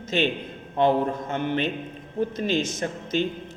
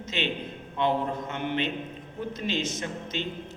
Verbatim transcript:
थे और हम में उतनी शक्ति